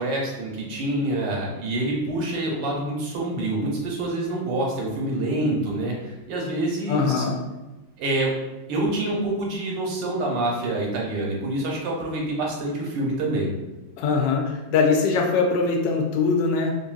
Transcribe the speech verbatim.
western que tinha, e ele puxa o lado muito sombrio. Muitas pessoas às vezes não gostam, é um filme lento, né, e às vezes, Aham. eh, eu tinha um pouco de noção da máfia italiana e por isso acho que eu aproveitei bastante o filme também. Aham. Dali você já foi aproveitando tudo, né.